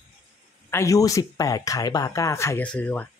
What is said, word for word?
อายุสิบแปดขายบาก้าใครจะซื้อวะ